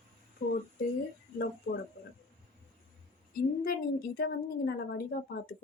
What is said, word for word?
போட்டு லவ் போட போகிறேன். இந்த நீ இதை வந்து நீங்கள் நல்லா வடிவாக பார்த்துக்கணும்.